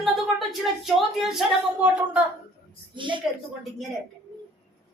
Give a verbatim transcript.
എന്നതുകൊണ്ട് ചില ചോദ്യം ശരമമ്പോട്ടുണ്ട്. നിനക്ക് എന്തുകൊണ്ട് ഇങ്ങനെയൊക്കെ?